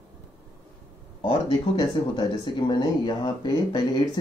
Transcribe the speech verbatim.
और देखो कैसे होता है, जैसे कि मैंने यहाँ पे पहले एट से